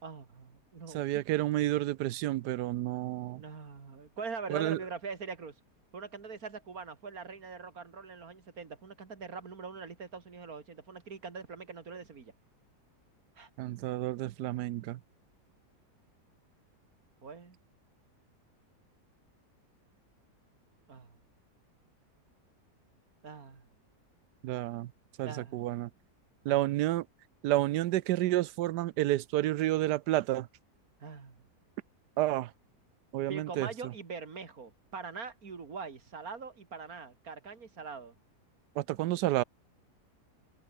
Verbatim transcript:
Ah, no, Sabía que era un medidor de presión, pero no. no. ¿Cuál es la verdadera ¿Cuál? biografía de Celia Cruz? Fue una cantante de salsa cubana, fue la reina de rock and roll en los años setenta, fue una cantante de rap número uno en la lista de Estados Unidos de los ochenta, fue una actriz y cantante flamenca natural de Sevilla. Cantador de flamenca. Fue... Ah, ah, La salsa ah. cubana. La unión, la unión de qué ríos forman el estuario Río de la Plata. ah. Ah, obviamente Pilcomayo esto. y Bermejo, Paraná y Uruguay, Salado y Paraná, Carcaña y Salado. ¿Hasta cuándo salado?